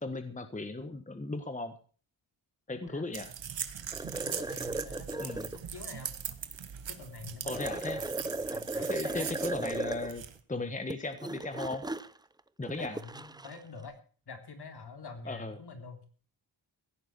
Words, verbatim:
tâm linh ma quỷ đúng, đúng không ông? Thấy cũng thú vị nhỉ. Ừ. Chiếu này không? Cuối tuần này. Ồ thế à? Thế, thế, thế, thế cuối tuần này là tụi mình hẹn đi xem đi xem không? Được đấy nhỉ? Đấy cũng được đấy. Rạp phim ấy ở gần nhà của mình luôn.